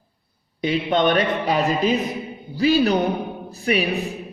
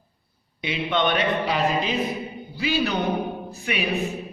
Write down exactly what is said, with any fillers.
eight power x as it is, we know since